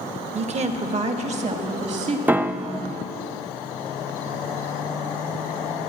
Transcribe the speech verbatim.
You can provide yourself with a super